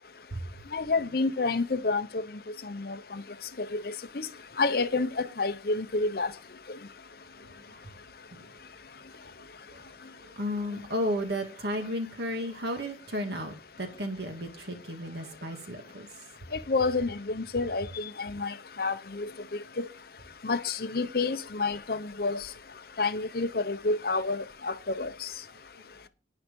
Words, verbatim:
I have been trying to branch out into some more complex curry recipes. I attempted a Thai green curry last weekend. Um, oh, the Thai green curry. How did it turn out? That can be a bit tricky with the spice levels. It was an adventure. I think I might have used a bit too much chili paste. My tongue was tingling for a good hour afterwards.